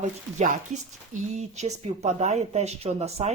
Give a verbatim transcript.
якість і чи співпадає те, що на сайті